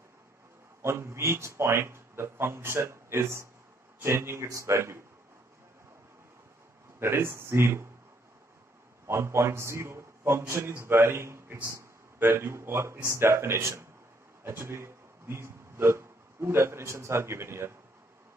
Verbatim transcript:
on which point the function is changing its value, that is zero. On point zero, function is varying its value or its definition. Actually, these the two definitions are given here.